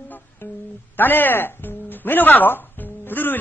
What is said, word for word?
ဒါနဲ့မင်းတို့ကကောဘယ်သူ